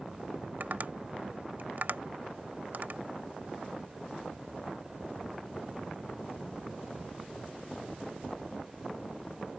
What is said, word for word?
(no speech)